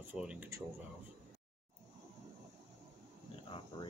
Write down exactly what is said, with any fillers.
the floating control valve. And it operates